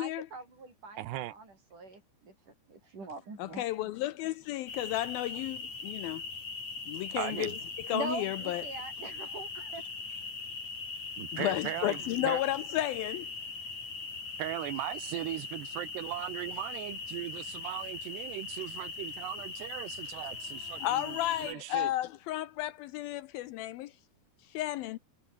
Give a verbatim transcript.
here? I could probably find uh-huh. them, honestly, if, if you want. Okay, well, look and see, because I know you, you know, we can't get speak on no, here, but, but, but you know what I'm saying. Apparently my city's been freaking laundering money through the Somalian community to fucking counter terrorist attacks. And fucking All right, uh, Trump representative, his name is Shannon.